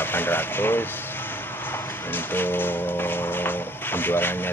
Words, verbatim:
delapan ratus untuk penjualannya